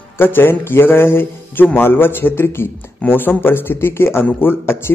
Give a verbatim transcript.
का चयन किया गया है जो मालवा क्षेत्र की मौसम परिस्थिति के अनुकूल अच्छी